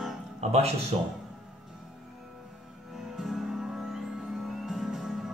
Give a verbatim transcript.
Abaixa o som.